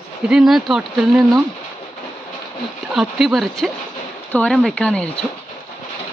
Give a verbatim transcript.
ഇതിന്ന് തോട്ടത്തിൽ നിന്നും അത്തി പറിച്ച് തോരൻ വെക്കാൻ വിചാരിച്ചു.